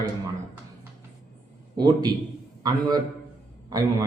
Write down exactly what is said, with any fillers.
அறிமுகமான ஓடி அன்வர் அறிமுகமான